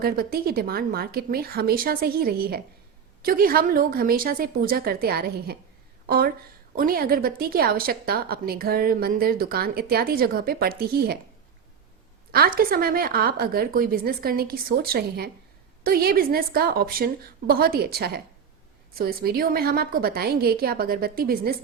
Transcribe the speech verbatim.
अगरबत्ती की demand market में हमेशा से ही रही है, क्योंकि हम लोग हमेशा से पूजा करते आ रहे हैं और उन्हें अगरबत्ती की आवश्यकता अपने घर, मंदिर, दुकान इत्यादि जगह पे पड़ती ही है। आज के समय में आप अगर कोई बिजनेस करने की सोच रहे हैं तो ये बिजनेस का ऑप्शन बहुत ही अच्छा है। सो इस वीडियो में हम आपको बताएंगे कि आप अगरबत्ती बिजनेस